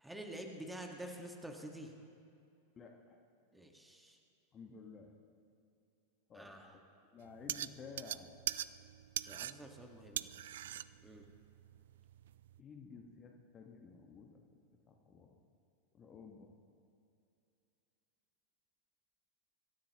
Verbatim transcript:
هل اللعيب بتاعك ده في ليستر سيتي؟ لا. ماشي. الحمد لله. آه. لعيب بتاعك. انا عايز اسال سؤال مهم. امم ايه الجنسيات الثانية اللي موجودة في التسع كبار في اوروبا؟